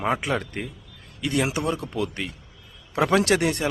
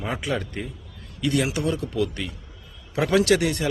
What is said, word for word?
మాట్లాడితే ఇది ఎంతవరకు పోద్ది? ప్రపంచ దేశాల